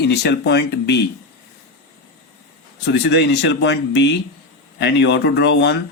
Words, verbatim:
initial point B. So this is the initial point B, and you have to draw one